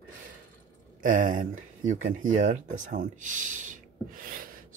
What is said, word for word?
and you can hear the sound shh.